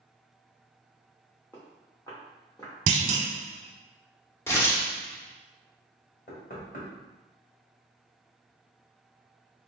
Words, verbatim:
(no speech)